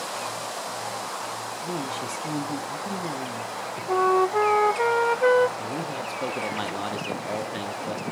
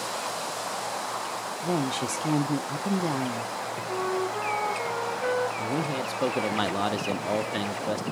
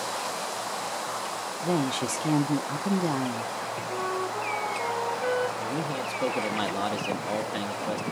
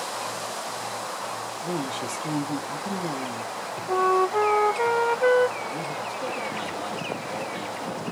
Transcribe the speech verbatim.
Then she scanned him up and down. You can't speak of it, my Lord is in all things